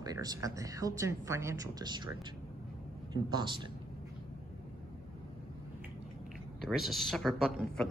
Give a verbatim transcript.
At the Hilton Financial District in Boston. There is a separate button for the